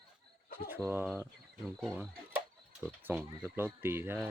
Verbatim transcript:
thì cho dùng cổ tổ tổng rất lâu tì ra